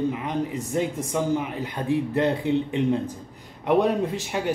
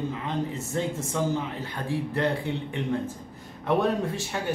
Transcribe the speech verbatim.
عن ازاي تصنع الحديد داخل المنزل. اولا مفيش حاجه